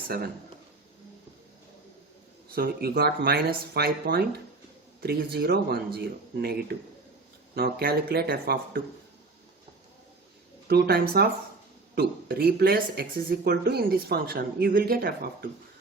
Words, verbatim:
seven. So you got minus five point three zero one zero, negative. Now calculate f of two. two times of two. Replace x is equal to in this function. You will get f of two.